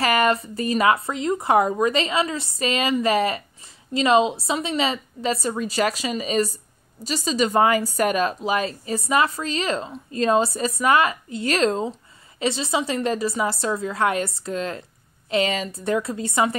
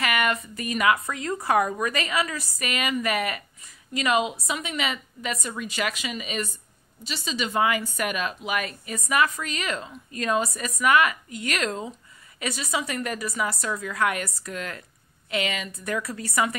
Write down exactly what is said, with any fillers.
have the Not For You card, where they understand that, you know, something that that's a rejection is just a divine setup. Like, it's not for you. You know, it's, it's not you. It's just something that does not serve your highest good. And there could be something